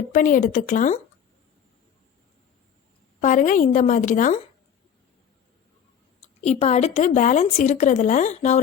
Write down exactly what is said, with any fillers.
Cut பண்ணி எடுத்துக்கலாம். பாருங்கள், இந்த மாதிரி தான். இப்போ அடுத்து பேலன்ஸ் இருக்கிறதுல நான் ஒரு